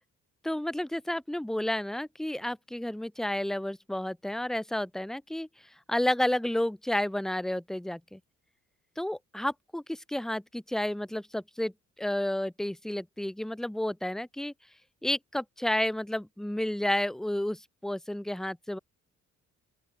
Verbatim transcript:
तो मतलब जैसा आपने बोला ना कि आपके घर में चाय लवर्स बहुत हैं और ऐसा होता है ना कि अलग-अलग लोग चाय बना रहे होते हैं जाके। तो आपको किसके हाथ की चाय मतलब सबसे टेस्टी लगती है? कि मतलब वो होता है ना कि एक कप चाय मतलब मिल जाए उ- उस पर्सन के हाथ से।